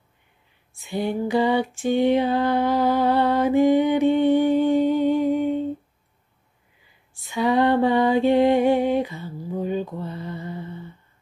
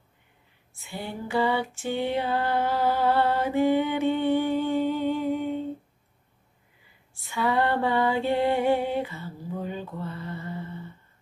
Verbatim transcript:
생각지 않으리 사막의 강물과